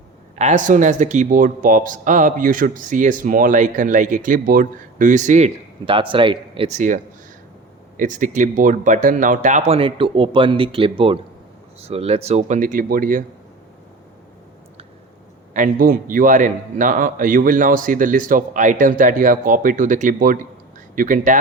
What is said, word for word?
As soon as the keyboard pops up, you should see a small icon like a clipboard. Do you see it? That's right, it's here. It's the clipboard button. Now tap on it to open the clipboard. So let's open the clipboard here. And boom, you are in. Now uh, you will now see the list of items that you have copied to the clipboard. You can tap